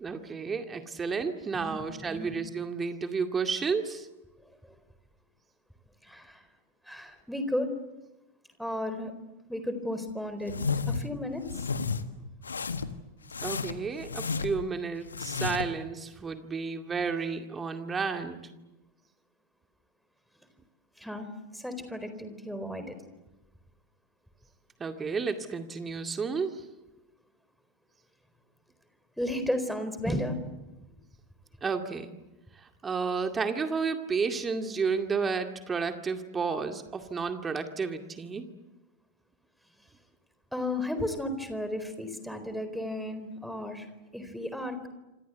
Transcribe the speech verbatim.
Okay, excellent. Now, shall we resume the interview questions? We could, or we could postpone it a few minutes. Okay, a few minutes silence would be very on brand. Huh? Such productivity avoided. Okay, let's continue soon. Later sounds better. Okay. Uh, thank you for your patience during the productive pause of non productivity. Uh, I was not sure if we started again or if we are